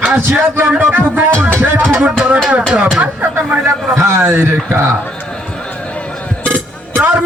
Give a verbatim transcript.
খাসিয়াত লম্বা পুকুর, সেই পুকুর ধরে করতে হবে। হায় রে কা